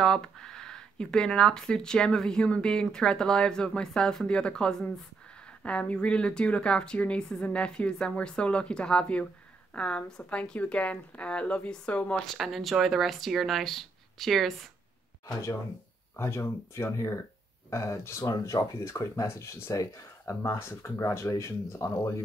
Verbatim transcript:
job. You've been an absolute gem of a human being throughout the lives of myself and the other cousins. Um, you really do look after your nieces and nephews, and we're so lucky to have you. Um, so thank you again. Uh, love you so much, and enjoy the rest of your night. Cheers. Hi Joan. Hi Joan. Fionn here. Uh, just wanted to drop you this quick message to say a massive congratulations on all you